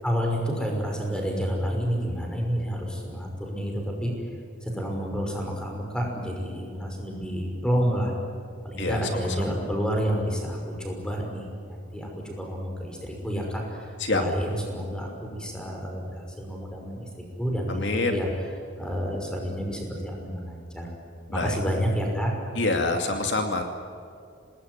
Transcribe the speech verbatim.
Awalnya tuh kayak ngerasa nggak ada jalan lagi nih, gimana ini harus ngaturnya gitu, tapi setelah ngobrol sama kamu Kak, jadi ngerasa lebih plong lah, paling Iya, nggak ada jalan sama-sama. keluar yang bisa aku coba nih. Nanti aku coba ngomong ke istriku ya Kak, Siap. doain semoga aku bisa eh, berhasil ngomong dengan istriku dan hidupku Amin. yang eh, selanjutnya bisa berjalan dengan lancar. Makasih Baik. banyak ya Kak. Iya, sama-sama.